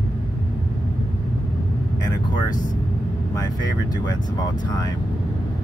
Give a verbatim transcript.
And of course, my favorite duets of all time,